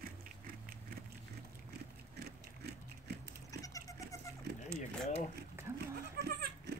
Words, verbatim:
There you go. Come on.